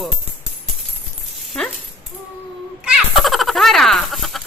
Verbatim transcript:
Hah? Kara.